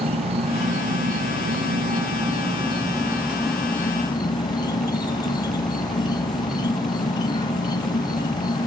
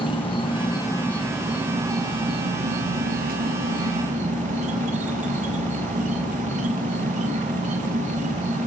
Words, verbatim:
(no speech)